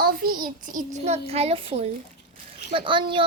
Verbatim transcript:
Ovi, it's, it's not colorful. But on your